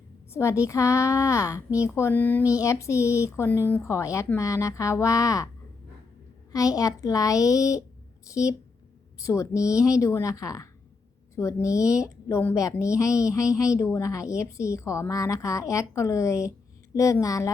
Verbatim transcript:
สวัสดีค่ะมีคนมี เอฟ ซี คนหนึ่งขอแอดมานะคะว่าให้แอดไลค์คลิปสูตรนี้ให้ดูนะคะสูตรนี้ลงแบบนี้ให้ให้ให้ดูนะคะ เอฟ ซี ขอมานะคะแอดก็เลยเลิกงานแล้ว